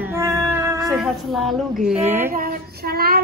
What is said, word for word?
Sehat selalu, Ge. Sehat selalu.